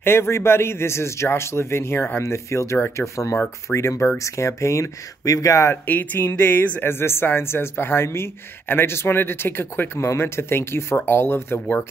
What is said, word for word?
Hey everybody, this is Josh Levin here. I'm the field director for Mark Friedenberg's campaign. We've got eighteen days, as this sign says behind me, and I just wanted to take a quick moment to thank you for all of the work